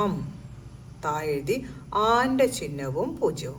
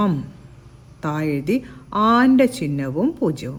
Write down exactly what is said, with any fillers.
ത എഴുതി ആന്റെ ചിഹ്നവും പൂജ്യവും.